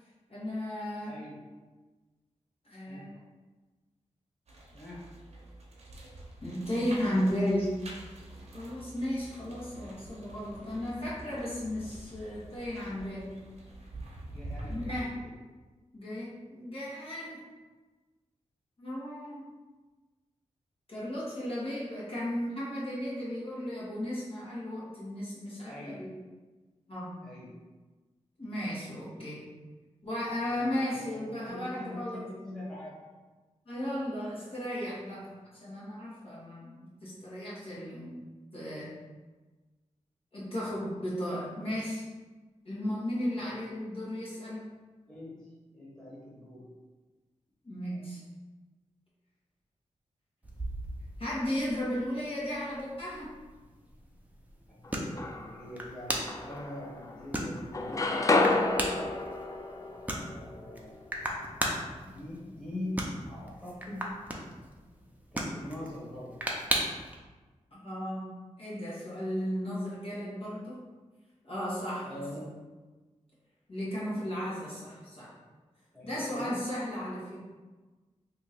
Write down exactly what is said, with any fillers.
En uh, uh, انتهينا عن بالي خلاص ماشي خلاص هحسبه غلط انا فاكره بس مش تايه عن بالي. ما جاي جاء كان لطفي لبيب كان محمد هنيدي بيقول له يا ابو نسمة قال له وقت النسمة مش عارفه ايه. اه ماشي اوكي بقى ماشي بقى واحد غلط. يلا استريح بقى عشان انا عارفة ما تستريحش ال- ت- تاخد بطارق ماشي. الم- مين اللي عليه الدور يسأل؟ انت انت عليك الدور. ماشي. حد يضرب الولية دي على بقها. هي دي على بقها هتتضرب دي دي اعتقد كانت النظر برضه. اه ايه ده سؤال النظر جامد برضو. اه صح صح. اه اللي كانوا في العزا صح صح. ده ايوه سؤال سهل على فكرة.